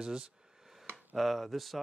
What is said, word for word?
Uh, this side